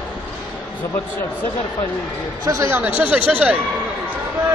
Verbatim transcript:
Zobacz, jak zegar fajnie idzie. Szerzej, Janek, szerzej, szerzej!